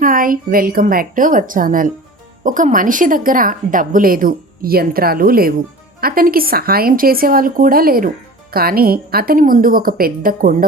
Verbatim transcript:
Hi, welcome back to our channel. ఒక మనిషి దగ్గర డబ్బు లేదు, యంత్రాలు లేవు, అతనికి సహాయం చేసేవాళ్ళు కూడా లేరు. కానీ అతని ముందు ఒక పెద్ద కొండ